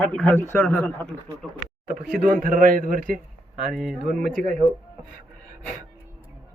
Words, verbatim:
पक्षी दोन थर आहेत वरचे आणि दोन मच्छी काय हो